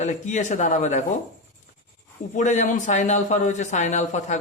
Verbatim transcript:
তাহলে কি এসে দাঁড়াবে দেখো, উপরে যেমন সাইন আলফা রয়েছে সাইন আলফা থাকবে,